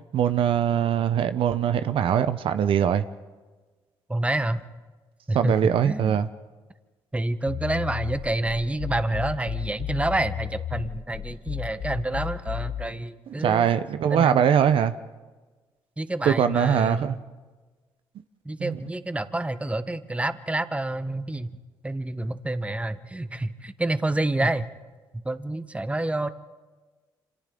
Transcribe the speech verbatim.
Môn ờ, hệ môn hệ thống ảo ấy ông soạn được gì rồi? Môn đấy hả? Soạn tài liệu ấy. Ờ. Thì tôi cứ lấy cái bài giữa kỳ này với cái bài mà hồi đó thầy giảng trên lớp ấy, thầy chụp hình, thầy cái cái, cái hình trên lớp á, ờ, rồi cứ Trời ơi, có mỗi hai bài tính đấy thôi hả? với cái Tôi bài còn ờ, mà hả? với cái với cái đợt có thầy có gửi cái cái lab cái lab ờ, cái gì, cái gì người mất tên mẹ rồi, cái Nephology gì đấy, con soạn nó vô.